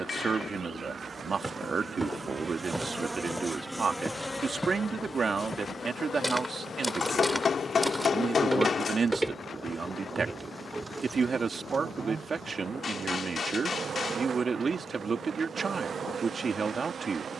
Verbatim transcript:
It served him as a muffler to fold it and slip it into his pocket, to spring to the ground and enter the house empty, only to work with an instant to be undetected. If you had a spark of affection in your nature, you would at least have looked at your child, which he held out to you.